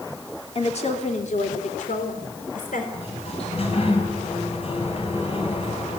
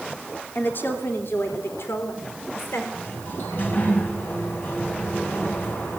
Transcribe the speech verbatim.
and the children enjoyed the Victrola.